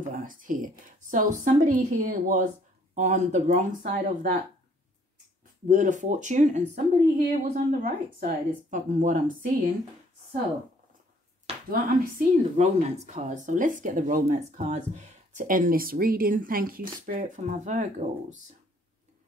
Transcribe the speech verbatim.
reversed here. So somebody here was on the wrong side of that Wheel of Fortune, and somebody here was on the right side, is from what I'm seeing. So do I, I'm seeing the romance cards. So let's get the romance cards to end this reading. Thank you, Spirit, for my Virgos.